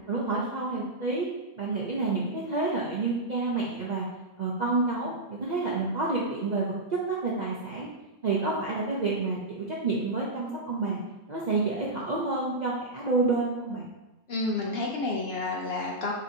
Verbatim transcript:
Muốn hỏi sâu thêm một tí, bạn nghĩ là những cái thế hệ như cha mẹ và, ờ, con cháu, những cái thế hệ mà có điều kiện về vật chất á, về tài sản thì có phải là cái việc mà chịu trách nhiệm với chăm sóc ông bà nó sẽ dễ thở hơn cho cả đôi bên hông bạn? Ừm, mình thấy cái này, ờ, là có